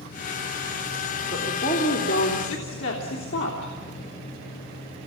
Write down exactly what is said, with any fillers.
But before he had gone six steps, he stopped.